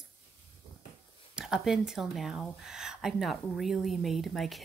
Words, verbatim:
Up until now, I've not really made my